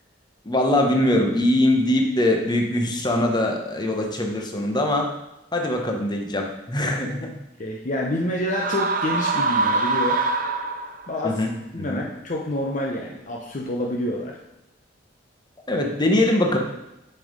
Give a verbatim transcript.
Vallahi bilmiyorum. İyiyim deyip de büyük bir hüsrana da yol açabilir sonunda ama hadi bakalım diyeceğim. Okey. Yani bilmeceler çok geniş bir dünya biliyor. Hı hı, Bazı hı hı. bilmemek çok normal yani. Absürt olabiliyorlar. Evet, deneyelim bakalım.